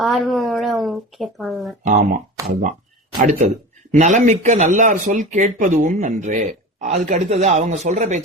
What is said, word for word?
கேட்பாங்க. ஆமா, அதுதான். அடுத்தது நலமிக்க நல்லார் சொல் கேட்பதும் நன்றே. அதுக்கு அடுத்தது அவங்க சொல்ற பேச்சு